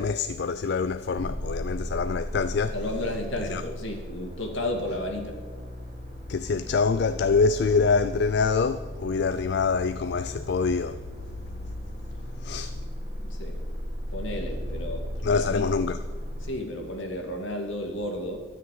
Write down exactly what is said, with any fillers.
Messi, por decirlo de alguna forma, obviamente salvando la distancia. Salvando las distancias, sí, tocado por la varita. Que si el chabón tal vez hubiera entrenado, hubiera rimado ahí como a ese podio. Sí, ponele, pero... No lo sabemos nunca. Sí, pero ponele Ronaldo, el gordo.